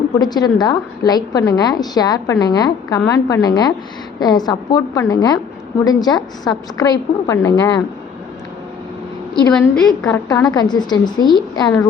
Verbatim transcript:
பிடிச்சிருந்தா லைக் பண்ணுங்கள், ஷேர் பண்ணுங்கள், கமெண்ட் பண்ணுங்கள், சப்போர்ட் பண்ணுங்கள், முடிஞ்சால் சப்ஸ்கிரைப்பும் பண்ணுங்கள். இது வந்து கரெக்டான கன்சிஸ்டன்சி.